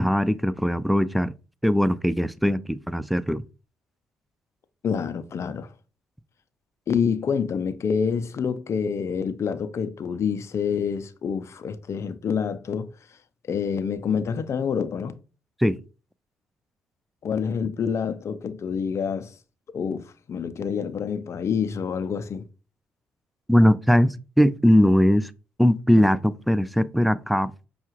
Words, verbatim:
trabajar y creo que voy a aprovechar. Qué bueno que ya estoy aquí para hacerlo. Claro, claro. Y cuéntame, ¿qué es lo que el plato que tú dices? Uf, este es el plato. Eh, me comentas que está en Europa, ¿no? Sí. ¿Cuál es el plato que tú digas, uf, me lo quiero llevar para mi país o algo así? Bueno, sabes que no es un plato per se, pero acá